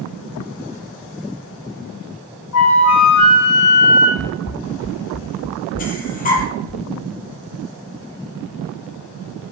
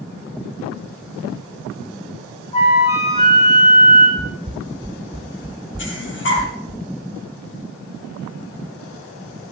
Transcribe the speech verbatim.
(no speech)